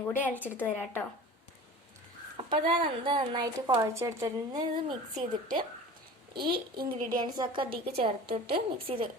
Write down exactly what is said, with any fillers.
കൂടി അരച്ചെടുത്ത് തരാം കേട്ടോ. അപ്പോൾ അത് നന്നായിട്ട് കുഴച്ചെടുത്തിട്ട് ഇത് മിക്സ് ചെയ്തിട്ട് ഈ ഇൻഗ്രീഡിയൻസൊക്കെ അതിലേക്ക് ചേർത്തിട്ട് മിക്സ് ചെയ്ത്